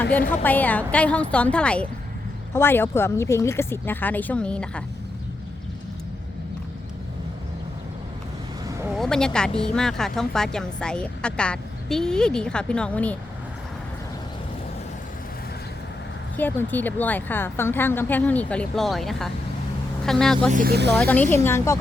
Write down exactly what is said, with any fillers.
เดินเข้าไปอ่ะใกล้ห้องซ้อมเท่าไหร่เพราะว่าเดี๋ยวเผื่อมีเพลงลิขสิทธิ์นะคะในช่วงนี้นะคะโอ้บรรยากาศดีมากค่ะท้องฟ้าแจ่มใสอากาศดีดีค่ะพี่น้องวันนี้เคลียร์พื้นที่เรียบร้อยค่ะฟังทางกำแพงทางนี้ก็เรียบร้อยนะคะข้างหน้าก็สิเรียบร้อยตอนนี้ทีมงานก็